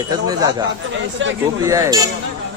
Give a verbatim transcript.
एकच नाही जागा खूप आहे.